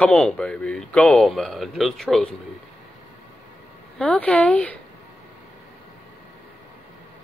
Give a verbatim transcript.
Come on, baby. Go on, man. Just trust me. Okay.